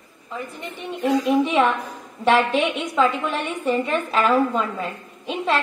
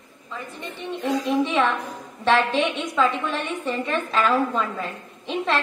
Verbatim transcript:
Originating in India, that day is particularly centered around one man. In fact,